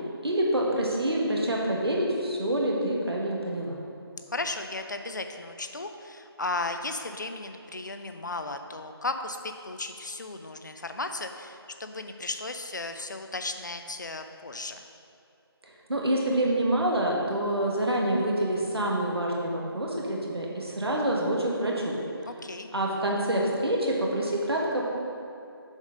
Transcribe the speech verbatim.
Или попроси врача проверить, все ли ты правильно поняла. Хорошо, я это обязательно учту. А если времени на приеме мало, то как успеть получить всю нужную информацию, чтобы не пришлось все уточнять э, позже? Ну, если времени мало, то заранее выдели самые важные вопросы для тебя и сразу озвучь их врачу. Окей. А в конце встречи попроси кратко